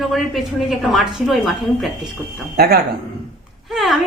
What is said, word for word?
নগরের পেছনে যে একটা মাঠ ছিল ওই মাঠে আমি প্র্যাকটিস করতাম একা একা। হ্যাঁ আমি